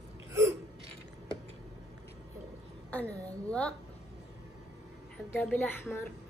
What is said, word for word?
أنا يلا هبدأ بالأحمر.